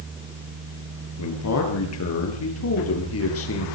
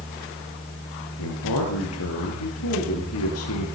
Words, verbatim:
Upon return, he told them he had seen